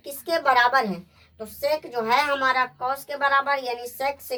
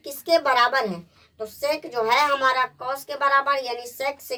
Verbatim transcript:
किसके बराबर है, तो सेक जो है हमारा कॉस के बराबर, यानी सेक